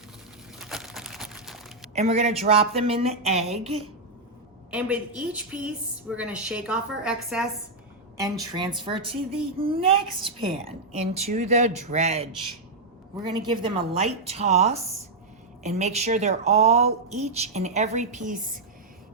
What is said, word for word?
And we're gonna drop them in the egg. And with each piece, we're gonna shake off our excess and transfer to the next pan into the dredge. We're gonna give them a light toss and make sure they're all, each and every piece